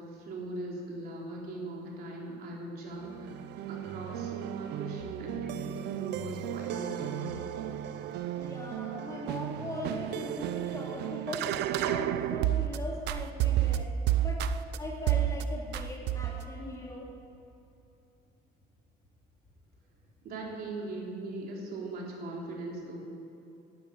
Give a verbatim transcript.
floor is lava cake of the time, I would jump across the cushion and pretend the floor was boiling. Yeah, my mom always used to shout because the windows everywhere. But I felt like a great action hero. That game gave me uh, so much confidence though.